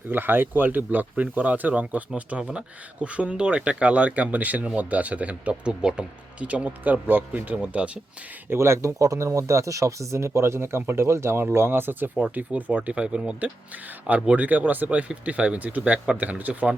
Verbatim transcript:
এগুলো high quality block print করা আছে, রং কস নষ্ট হবে না। খুব সুন্দর একটা কালার কম্বিনেশনের মধ্যে আছে, দেখেন টপ টু বটম কি চমৎকার ব্লক প্রিন্টের মধ্যে আছে। এগুলো একদম কটনের মধ্যে আছে, সব সিজনে পরার জন্য কমফোর্টেবল। জামার লং আছে হচ্ছে ফর্টি ফোর ফর্টি ফাইভের মধ্যে, আর বডির কাপড় আছে প্রায় ফিফটি ফাইভ ইঞ্চি। একটু ব্যাক পার্ট দেখেন, হচ্ছে ফ্রন্ট